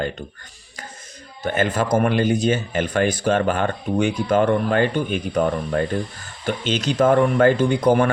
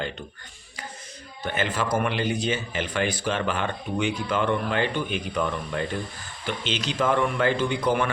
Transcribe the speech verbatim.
By two. तो alpha common ले लीजिए, अल्फ़ा स्क्वायर बाहर, टू ए की पावर वन बाई टू, ए की पावर वन बाई टू। तो ए की पावर वन बाई टू भी कॉमन